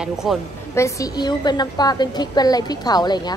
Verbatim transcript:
ทุกคนเป็นซีอิ๊วเป็นน้ำปลาเป็นพริกเป็นอะไรพริกเผาอะไรเงี้ย